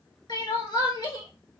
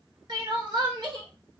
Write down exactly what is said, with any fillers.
They don't love me.